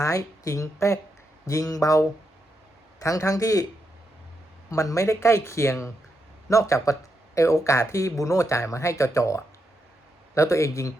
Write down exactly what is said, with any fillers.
ท้ายยิงแป๊กยิงเบาทั้งทั้งที่มันไม่ได้ใกล้เคียงนอกจากโอกาสที่บูโน่จ่ายมาให้จ่อๆแล้วตัวเองยิง